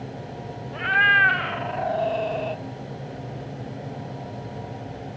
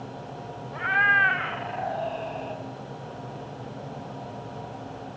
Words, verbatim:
(no speech)